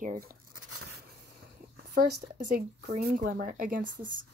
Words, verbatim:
Weird. First is a green glimmer against the